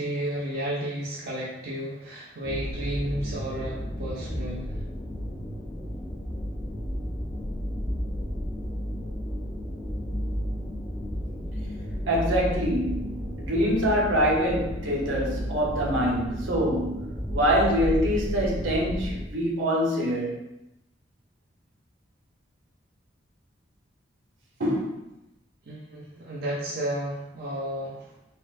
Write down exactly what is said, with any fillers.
Reality is collective, while dreams are uh, personal. Exactly. Dreams are private theaters of the mind. So, while reality is the stage we all share, Mm, that's uh, uh,